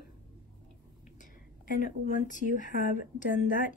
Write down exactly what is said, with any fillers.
And once you have done that,